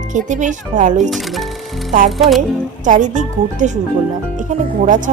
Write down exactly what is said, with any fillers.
খেতে বেশ ভালোই ছিল। তারপরে চারিদিক ঘুরতে শুরু করলাম। এখানে ঘোরা ছাড়া